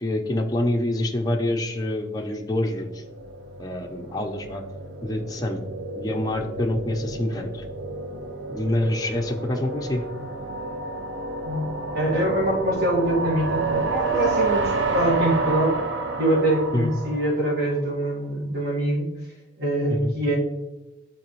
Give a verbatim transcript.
que aqui na Polónia existem várias, eh, vários dojos, eh, aulas, vá, de, de samba. E é uma arte que eu não conheço assim tanto. Mas essa por acaso não conhecia. É, é uma parcela vietnamita. Não é assim muito estudado aqui em Portugal. Eu até conheci através de um, de um amigo, uh, que é